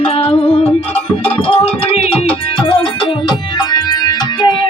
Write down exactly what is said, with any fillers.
now. Oh, breathe, oh, oh, yeah.